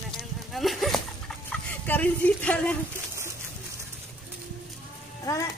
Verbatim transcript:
Karinsita lang. Ano na?